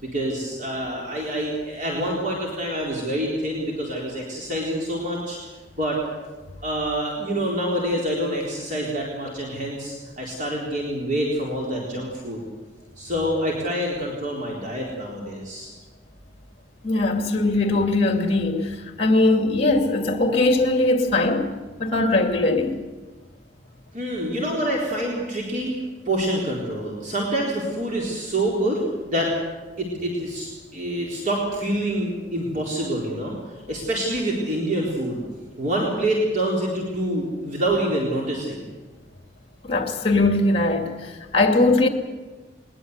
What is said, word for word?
because uh, I, I at one point of time I was very thin because I was exercising so much, but uh, you know nowadays I don't exercise that much, and hence I started gaining weight from all that junk food. So I try and control my diet nowadays. Yeah, absolutely. I totally agree. I mean, yes, it's occasionally it's fine, but not regularly. Hmm, you know what I find tricky? Portion control. Sometimes the food is so good that it, it is it stopped feeling impossible, you know. Especially with Indian food. One plate turns into two without even noticing. Absolutely right. I totally